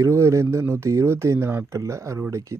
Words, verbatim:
இருபதுலேருந்து நூற்றி இருபத்தி ஐந்து நாட்களில் அறுவடைக்கு